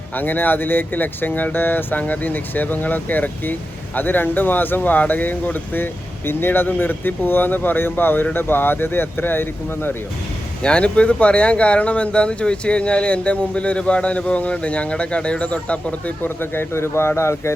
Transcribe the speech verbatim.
അങ്ങനെ അതിലേക്ക് ലക്ഷങ്ങളുടെ സംഗതി നിക്ഷേപങ്ങളൊക്കെ ഇറക്കി അത് രണ്ട് മാസം വാടകയും കൊടുത്ത് പിന്നീട് അത് നിർത്തി പോവാന്ന് പറയുമ്പോൾ അവരുടെ ബാധ്യത എത്ര ആയിരിക്കുമെന്നറിയോ? ഞാനിപ്പോൾ ഇത് പറയാൻ കാരണം എന്താണെന്ന് ചോദിച്ചു കഴിഞ്ഞാൽ എൻ്റെ മുമ്പിൽ ഒരുപാട് അനുഭവങ്ങളുണ്ട്. ഞങ്ങളുടെ കടയുടെ തൊട്ടപ്പുറത്തും ഇപ്പുറത്തൊക്കെ ആയിട്ട് ഒരുപാട് ആൾക്കാർ